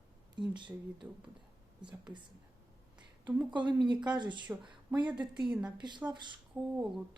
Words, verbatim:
інше відео буде записане. Тому, коли мені кажуть, що моя дитина пішла в школу,